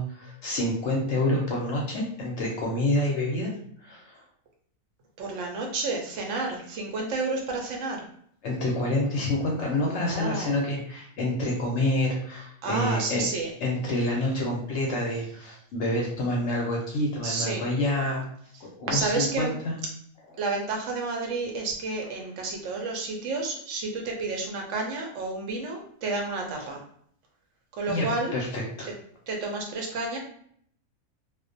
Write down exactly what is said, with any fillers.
cincuenta euros por noche entre comida y bebida. Por la noche, cenar, cincuenta euros para cenar. Entre cuarenta y cincuenta, no para cenar, Oh. sino que entre comer, Ah, eh, sí, en- sí, entre la noche completa de beber, tomarme algo aquí, tomarme algo sí. allá, un ¿Sabes qué? cincuenta. La ventaja de Madrid es que en casi todos los sitios, si tú te pides una caña o un vino, te dan una tapa. Con lo Ya, cual, perfecto. te, te tomas tres cañas